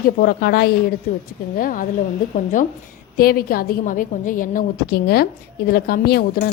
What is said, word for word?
வைக்க போகிற கடாயை எடுத்து வச்சுக்கோங்க. அதில் வந்து கொஞ்சம் தேவைக்கு அதிகமாகவே கொஞ்சம் எண்ணெய் ஊற்றிக்கிங்க. இதில் கம்மியாக ஊற்றினா